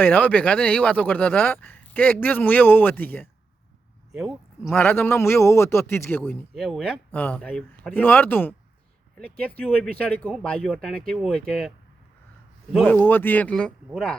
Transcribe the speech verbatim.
બૈરાઓ ભેગા થઈને એવી વાતો કરતા હતા કે એક દિવસ મુએ વહુ હતી કે એવું મારા તમને મુએ વહુ હતો જ કે કોઈની એવું એમ હા એનું અર્થ હું એટલે કેતું હોય બિચારી કે હું બાજુ અટાણે કેવું હોય કે જો વહુ હતી એટલે ભૂરા